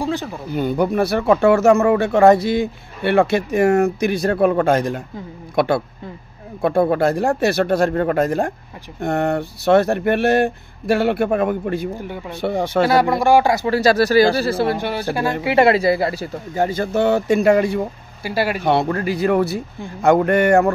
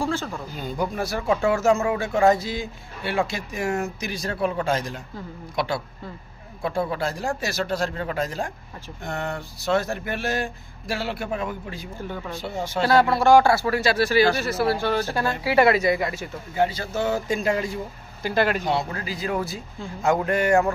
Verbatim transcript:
भुवनेश्वर भुवनेश्वर कटक तो आमर गोटे कराई लक्षे तीस कल कटा होता कटक कटक कटा होता तेसठटा सार्फी कटा होता शहे सार्फी हेल्ले देढ़ लक्ष पाखापाखि पड़ आपंकर ट्रांसपोर्टिंग चार्जेस कईटा गाड़ी जाए गाड़ी सहित गाड़ी सहित तीन टा गाड़ी जीव तीन टा गाड़ी हाँ गोटे डीजी रोचे आ गोटे